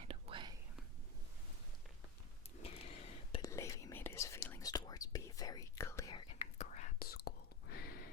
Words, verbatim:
away. But Levi made his feelings towards Bee very clear in grad school,